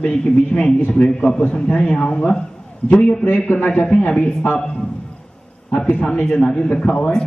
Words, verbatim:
के बीच में इस प्रयोग को आपको समझाएं। यहाँ आऊंगा, जो ये प्रयोग करना चाहते हैं अभी आप आपके सामने जो नारियल रखा हुआ है